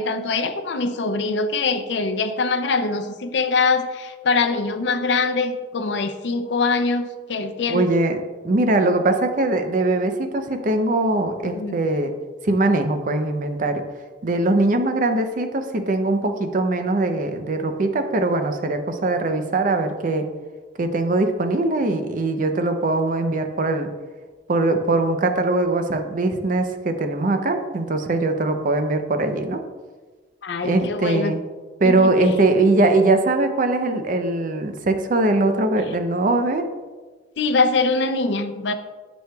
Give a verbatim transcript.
tanto a ella como a mi sobrino, que, que él ya está más grande. No sé si tengas para niños más grandes, como de cinco años, que él tiene. Oye, mira, lo que pasa es que de, de bebecitos sí tengo, este, sí manejo pues inventario. De los niños más grandecitos sí tengo un poquito menos de, de ropita, pero bueno, sería cosa de revisar a ver qué, qué tengo disponible y, y yo te lo puedo enviar por el, por, por un catálogo de WhatsApp Business que tenemos acá, entonces yo te lo puedo enviar por allí, ¿no? Ay, qué bueno. Este, pero este, ¿y ya, y ya sabes cuál es el, el sexo del otro, be- del nuevo bebé? Sí, va a ser una niña. Va